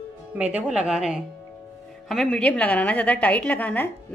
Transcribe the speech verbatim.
मैदे को लगा रहे हैं। हमें मीडियम लगाना, ना ज़्यादा टाइट लगाना है